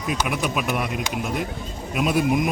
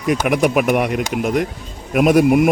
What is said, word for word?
கடத்தப்பட்டதாக இருக்கின்றது. எமது முன்னோடி